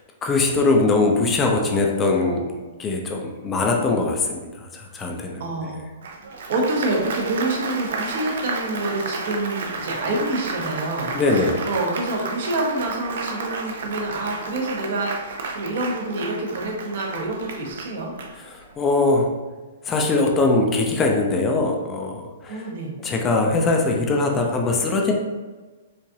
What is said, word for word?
그 시도를 너무 무시하고 지냈던 게 좀 많았던 것 같습니다. 저 저한테는. 네. 어. 어떠세요? 그렇게 무시를 무시했다는 걸 지금 이제 알고 계시잖아요. 네네. 어, 그래서 무시하고 나서 지금 보면 아 그래서 내가 좀 이런 부분이 이렇게 변했구나 뭐 이런 것도 있으세요? 어 사실 어떤 계기가 있는데요. 어 어 네. 제가 회사에서 일을 하다가 한번 쓰러진